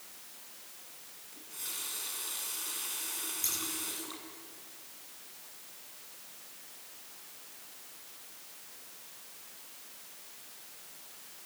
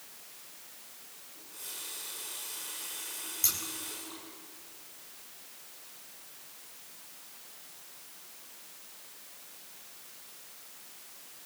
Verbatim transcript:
(no speech)